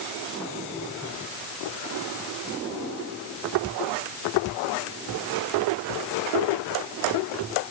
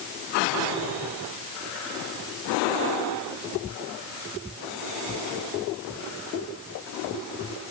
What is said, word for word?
(no speech)